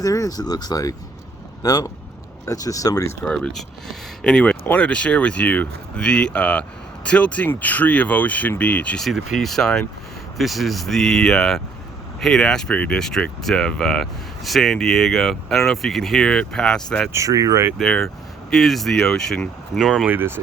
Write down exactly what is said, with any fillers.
There is, it looks like. No, that's just somebody's garbage. Anyway, I wanted to share with you the uh, tilting tree of Ocean Beach. You see the peace sign? This is the uh, Haight-Ashbury district of uh, San Diego. I don't know if you can hear it past that tree right there is the ocean. Normally this